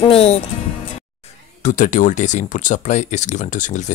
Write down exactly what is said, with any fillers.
need. two hundred thirty volt A C input supply is given to single phase